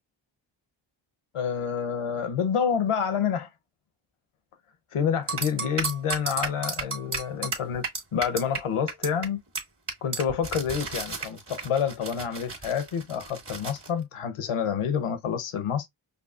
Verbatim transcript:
آآ بتدوّر بقى على مِنَح. في مِنَح كتير جدًا على ال الإنترنت، بعد ما أنا خلّصت يعني كنت بافكّر زيِّك يعني كمستقبلًا طَب أنا هاعمل إيه في حياتي، فأخدت الماستر، امتحنت سَنة زمايلي وبعد ما خلّصت الماستر